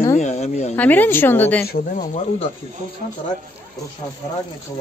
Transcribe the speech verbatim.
همین همین همین ندیشون دادن شده من و او داخل فوق هم طرف روشن فرق می‌کنه